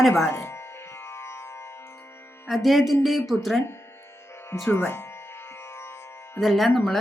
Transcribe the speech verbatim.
ധനപാതൻ. അദ്ദേഹത്തിൻ്റെ പുത്രൻ സുവൻ. അതെല്ലാം നമ്മൾ